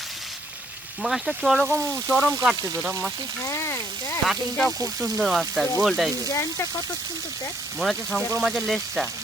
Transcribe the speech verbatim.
মাছটা চরকম চরম কাটতে তো না মাছি। হ্যাঁ কাটিংটাও খুব সুন্দর মাছটা, গোল টাইপের, ডিজাইনটা কত সুন্দর দেখ, মনে হচ্ছে শঙ্কর মাছের লেজটা।